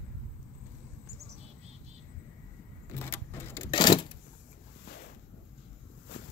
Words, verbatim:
(no speech)